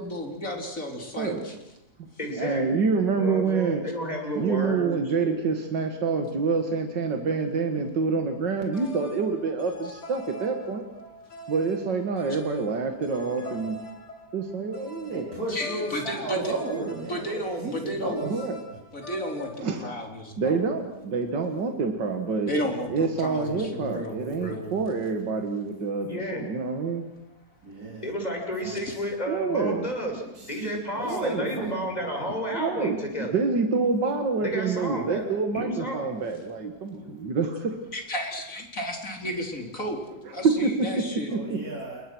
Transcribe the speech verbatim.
You gotta sell the fight. Exactly. Hey, you remember when they don't have a little you remember when Jadakiss snatched off Joel Santana bandana and threw it on the ground? You thought it would have been up and stuck at that point. But it's like, nah, everybody laughed it off and it's like, hey, but they, but they, but they don't but they don't but they don't want them problems. They don't. They don't want them problems, but they don't want it's all hip hop. It ain't real. For everybody with the yeah. You know what I mean? It was like three six with uh, Bone Thugs. D J Paul and Lady Bone got a whole album together. Busy threw a bottle. They got songs. They threw a microphone back. Like, come on. You know? He passed that nigga some coke. I seen that shit. Oh, yeah.